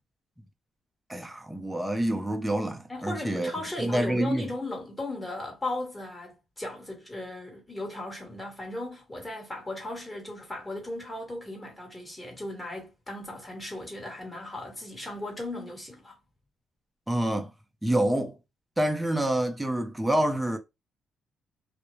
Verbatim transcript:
哎呀，我有时候比较懒，哎，或而者你们超市里且现在头有没有那这个疫，种冷冻的包子啊、饺子、呃、油条什么的？反正我在法国超市，就是法国的中超都可以买到这些，就拿来当早餐吃，我觉得还蛮好的，自己上锅蒸蒸就行了。嗯，有，但是呢，就是主要是。